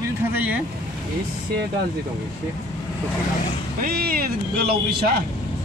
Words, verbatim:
बेजों थांजायो एसे गाज्रि दं एसे बै गोलाव बिसा